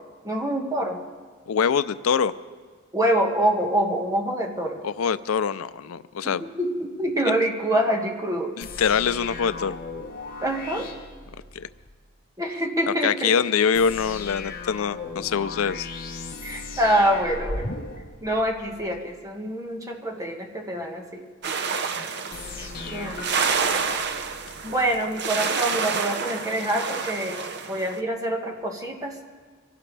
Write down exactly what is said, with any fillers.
Un ojo de un toro. Huevos de toro. Huevo, ojo, ojo, un ojo de toro. Ojo de toro, no, no, o sea... Y lo licúas allí crudo. Literal es un ojo de toro. Ajá. Ok. Aunque aquí donde yo vivo, no, la neta no, no se usa eso. Ah, bueno, bueno. No, aquí sí, aquí son muchas proteínas que te dan así. Bien. Bueno, mi corazón, mira, te voy a tener que dejar porque voy a ir a hacer otras cositas.